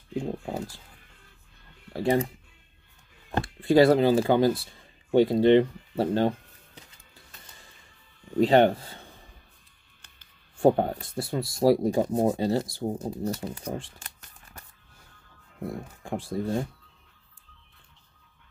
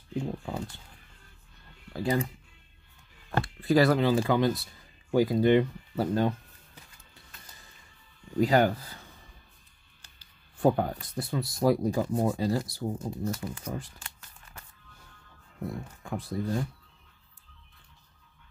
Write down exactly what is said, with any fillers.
Need more cards. Again, if you guys let me know in the comments what you can do, let me know. We have four packs. This one's slightly got more in it, so we'll open this one first. Little card sleeve there.